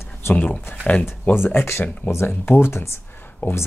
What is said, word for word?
syndrome. And what's the action? What's the importance of